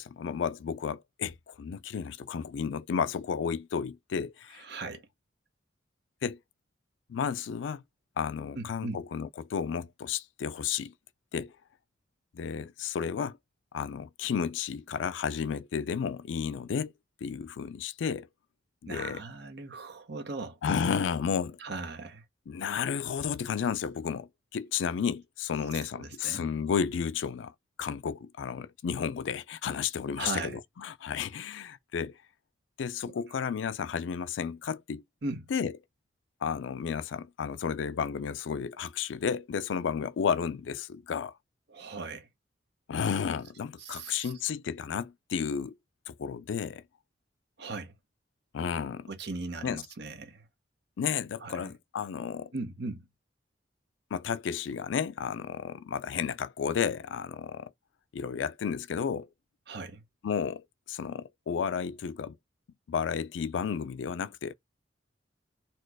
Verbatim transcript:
様、ままず僕は、「え、こんな綺麗な人韓国いんの？」って、ま、そこは置いといて。はい。で、まずは、あの、うんうん。韓国のことをもっと知って欲しいってで、で、それは、あの、キムチから始めてでもいいのでっていう風にして、でなるほど。ああ、もう、はい。なるほどって感じなんすよ、僕も。けちなみに、そのお姉さん、そうですね。すんごい流暢な韓国あの、日本語で話しておりましたけど、はい。はい。で、で、そこから皆さん始めませんかって言っうん。て、あの、皆さん、あの、それで番組はすごい拍手で、で、その番組は終わるんですがはい。うーん、なんか核心ついてたなっていうところではい。うーん。ま、気になりね、ますね。ね、だから、はい。あのうんうん。ま、たけしがね、あの、また変な格好で、あの、色々やってんですけど、はい。もう、その、お笑いというか、バラエティ番組ではなくて